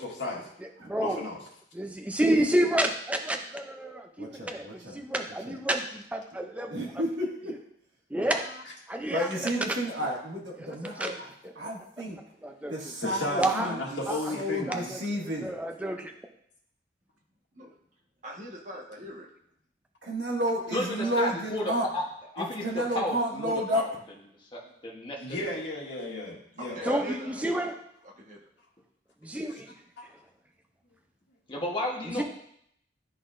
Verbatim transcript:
Offsides. Bro, you see, you see, Russ. No, no, no, no. Keep it there. You see, Russ. I need Russ to have a level. Yeah? I need But you see the thing, alright, with the, the I think the sound that's the only thing deceiving. I don't care. No, I hear the stats, I hear it. Canelo is loaded up. If Canelo can't load up, then yeah, yeah, yeah, yeah, yeah. So you, you see when? I can hear that. You see? Yeah, but why would you not?